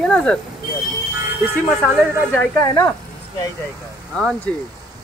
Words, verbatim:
है ना सर, इसी मसाले का जायका है ना, जायका है। हाँ जी।